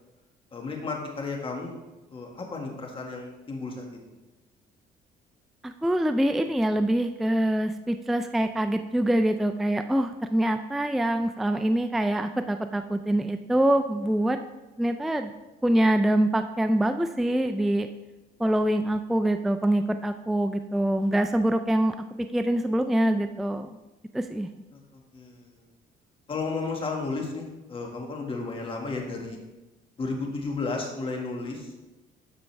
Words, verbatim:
eee, menikmati karya kamu, eee, apa nih perasaan yang timbul saat itu? Aku lebih ini ya, lebih ke speechless kayak kaget juga gitu, kayak, oh ternyata yang selama ini kayak aku takut-takutin itu buat ternyata punya dampak yang bagus sih di following aku gitu, pengikut aku gitu, nggak seburuk yang aku pikirin sebelumnya gitu, itu sih. Oke oke. Kalau ngomong soal nulis nih, eee, kamu kan udah lumayan lama ya dari dua ribu tujuh belas mulai nulis.